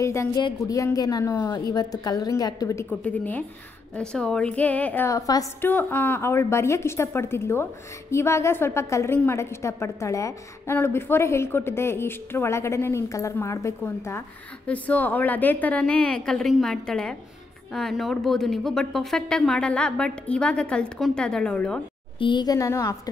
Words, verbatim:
ಹೇಳ್ದಂಗೆ ಗುಡಿಯಂಗೆ ನಾನು ಇವತ್ತು ಕಲರಿಂಗ್ ಆ್ಯಕ್ಟಿವಿಟಿ ಕೊಟ್ಟಿದ್ದೀನಿ. ಸೊ ಅವಳಿಗೆ ಫಸ್ಟು ಅವಳು ಬರೆಯೋಕ್ಕೆ ಇಷ್ಟಪಡ್ತಿದ್ಲು, ಇವಾಗ ಸ್ವಲ್ಪ ಕಲರಿಂಗ್ ಮಾಡೋಕ್ಕೆ ಇಷ್ಟಪಡ್ತಾಳೆ. ನಾನು ಅವಳು ಬಿಫೋರೇ ಹೇಳ್ಕೊಟ್ಟಿದ್ದೆ ಇಷ್ಟರ ಒಳಗಡೆ ನೀನು ಕಲರ್ ಮಾಡಬೇಕು ಅಂತ. ಸೊ ಅವಳು ಅದೇ ಥರನೇ ಕಲರಿಂಗ್ ಮಾಡ್ತಾಳೆ, ನೋಡ್ಬೋದು ನೀವು. ಬಟ್ ಪರ್ಫೆಕ್ಟಾಗಿ ಮಾಡಲ್ಲ, ಬಟ್ ಇವಾಗ ಕಲ್ತ್ಕೊಳ್ತಾ ಇದ್ದಾಳೆ ಅವಳು. ಈಗ ನಾನು ಆಫ್ಟರ್